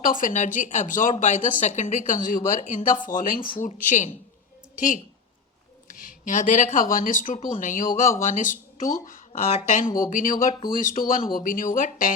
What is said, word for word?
of energy absorbed by the secondary consumer in the following food chain. ठीक, यहाँ दे रखा one is to to नहीं होगा, one is to ten वो भी नहीं होगा, टू इज टू वन वो भी नहीं होगा, टेन